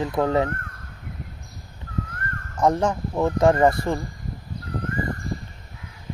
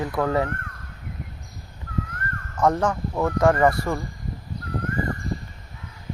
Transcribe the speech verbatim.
করলেন, আল্লাহ ও তার রাসূল